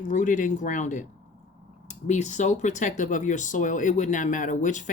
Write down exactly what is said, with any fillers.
rooted and grounded. Be so protective of your soil. It would not matter which